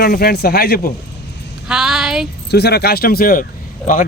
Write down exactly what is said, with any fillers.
Friends hi చెప్పు. Hi. చూసారా costumes